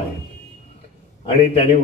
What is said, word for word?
आणि त्याने